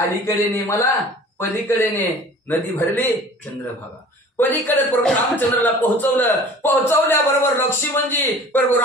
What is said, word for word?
अलीकडे ने मला पलीकडे ने नदी भरली चंद्रभागा. पलीकडे प्रभू रामचंद्राला पोहोचवलं. पोहोचवल्याबरोबर लक्ष्मणजी प्रभू